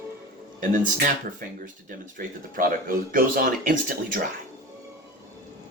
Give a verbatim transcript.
and then snap her fingers to demonstrate that the product goes, goes on instantly dry.